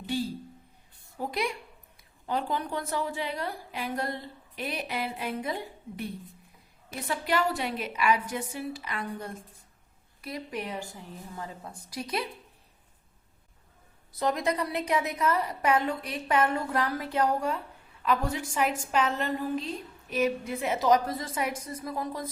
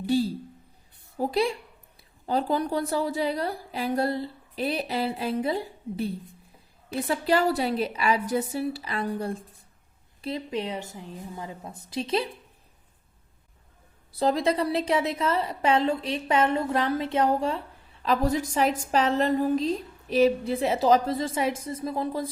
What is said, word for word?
D. Okay, और कौन कौन सा हो जाएगा, angle A and angle D, ये सब क्या हो जाएंगे, एडजेसेंट एंगल्स के पेयर्स हैं ये हमारे पास। ठीक है, सो अभी तक हमने क्या देखा, पैरेललो एक पैरेललोग्राम में क्या होगा, अपोजिट साइड्स पैरेलल होंगी, ए जैसे तो अपोजिट साइड्स इसमें कौन कौन